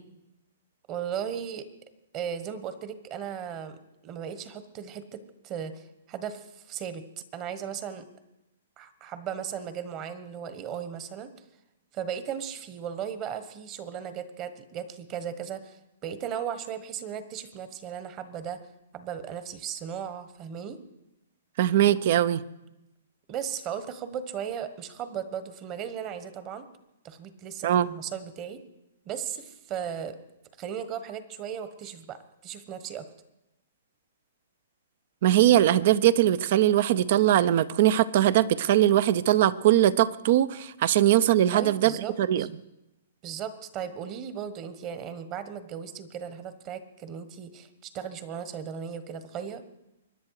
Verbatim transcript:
والله، آه، زي ما قلت لك انا ما بقيتش احط الحته آه، هدف ثابت. انا عايزه مثلا حابه مثلا مجال معين اللي هو الاي اي مثلا، فبقيت امشي فيه. والله بقى في شغلانه جت جت جات لي كذا كذا، بقيت انوع شويه بحيث ان انا اكتشف نفسي هل انا حابه ده، حابه ابقى نفسي في الصناعه، فاهماني؟ فهماكي قوي. بس فقلت اخبط شويه، مش اخبط برضه في المجال اللي انا عايزاه طبعا، تخبيط لسه في اه. المسار بتاعي، بس في خليني اجاوب حاجات شويه واكتشف بقى، اكتشف نفسي اكتر. ما هي الأهداف ديت اللي بتخلي الواحد يطلع، لما بتكوني حاطة هدف بتخلي الواحد يطلع كل طاقته عشان يوصل للهدف ايوه ده بأي طريقة. بالظبط. بالظبط. طيب قولي لي برضه انت، يعني يعني بعد ما اتجوزتي وكده، الهدف بتاعك ان انت تشتغلي شغلانه صيدلانيه وكده اتغير؟